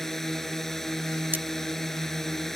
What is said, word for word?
(no speech)